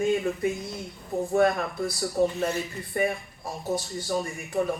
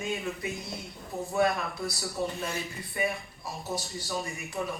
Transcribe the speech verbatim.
le pays pour voir un peu ce qu'on avait pu faire en construisant des écoles dans